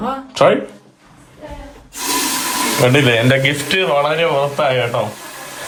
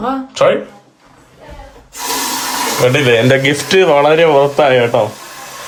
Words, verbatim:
Try. കണ്ടില്ലേ, എന്റെ gift വളരെ വർത്തായ കേട്ടോ.